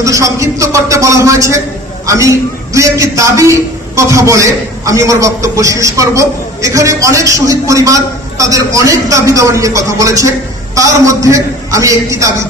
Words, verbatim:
সংক্ষিপ্ত করতে বলা হয়েছে। আমি দুই একটি দাবি কথা বলে আমি আমার বক্তব্য শেষ করব। এখানে অনেক শহীদ পরিবার তাদের অনেক দাবি দেওয়া নিয়ে কথা বলেছে, তার মধ্যে আমি একটি দাবি